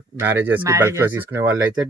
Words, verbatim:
marriages కి bulk లో తీసుకునే వాళ్ళు అయితే